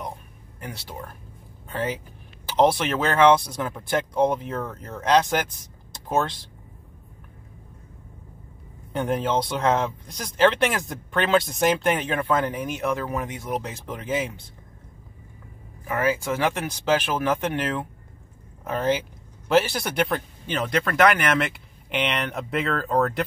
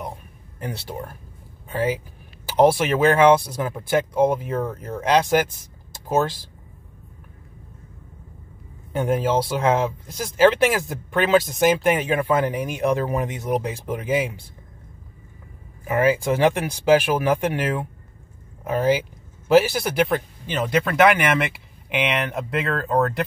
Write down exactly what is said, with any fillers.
in the store. All right. Also, your warehouse is going to protect all of your, your assets, of course. And then you also have, it's just, everything is the, pretty much the same thing that you're going to find in any other one of these little base builder games. All right. So, nothing special, nothing new. All right. But it's just a different, you know, different dynamic and a bigger or a different